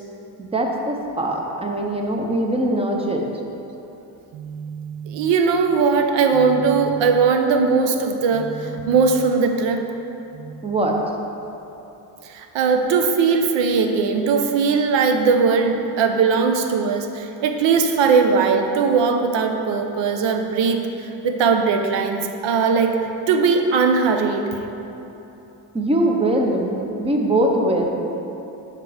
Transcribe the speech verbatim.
That's the spark. I mean, you know, we will nurture it. You know what I want to I want the most of the most from the trip? What? Uh, to feel free again, to feel like the world uh, belongs to us, at least for a while, to walk without purpose or breathe without deadlines, uh, like to be unhurried. You will. We both will.